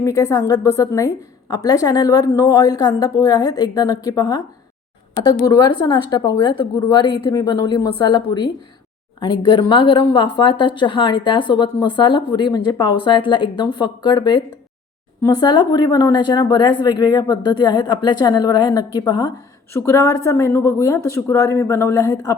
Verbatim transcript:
मी काही सांगत बसत नाही. आपल्या चॅनलवर नो ऑइल कांदा पोहे आहेत, एकदा नक्की पहा. आता गुरुवारचा नाश्ता पाहूया. तर गुरुवारी इथे मी बनवली मसाला पुरी आणि गरमागरम वाफाळता चहा आणि त्यासोबत मसाला पुरी म्हणजे पावसाळ्यातला एकदम फक्कड बेत. मसाला पुरी बनवण्याच्या ना बऱ्याच वेगवेगळ्या पद्धती आहेत, आपल्या चॅनलवर आहे, नक्की पहा. शुक्रवारचा मेनू बघूया. तर शुक्रवारी मी बनवले आहेत